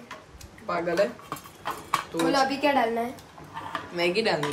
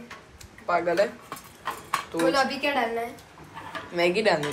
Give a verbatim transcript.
पागल है। तो बोलो अभी क्या डालना है? मैगी डालनी।